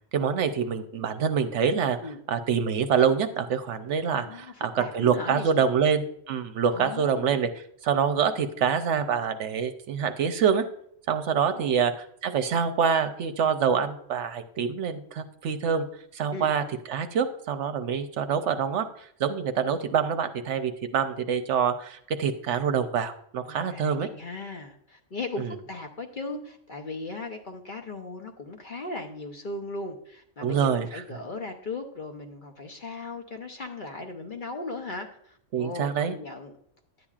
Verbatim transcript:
Cái món này thì mình bản thân mình thấy là, à, tỉ mỉ và lâu nhất ở cái khoản đấy là, Ồ, à, phức cần tạp phải luộc cá rô đồng lên, ừm, luộc cá rô đồng lên này, sau đó gỡ thịt cá ra và để ch hạn chế xương á. Xong sau đó thì, à, sẽ phải sao qua khi cho dầu ăn và hành tím lên th phi thơm, sao Ừm. qua thịt cá trước, sau đó rồi mới cho nấu vào rau ngót, giống như người ta nấu thịt băm đó bạn. Thì thay vì thịt băm thì đây cho cái thịt cá rô đồng vào, nó khá là Ra thơm ấy. vậy ha. Nghe cũng phức Ừm, tạp quá chứ, tại vì á cái con cá rô nó cũng khá là nhiều xương luôn, mà đúng bây giờ mình rồi, phải gỡ ra trước, rồi mình còn phải sao cho nó săn lại rồi mình mới nấu nữa hả? chính Ồ, xác đấy. công nhận.